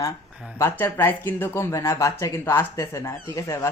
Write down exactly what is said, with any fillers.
বাচ্চার প্রাইস কিন্তু কমবে না, বাচ্চা কিন্তু আসতেছে না, ঠিক আছে।